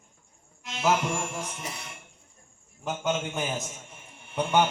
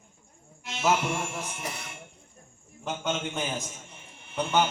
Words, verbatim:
बाप रडत असतो, बाप्पाला बी माया असते, पण बाप